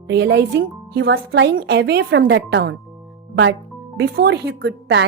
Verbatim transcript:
realizing he was flying away from that town. But before he could panic,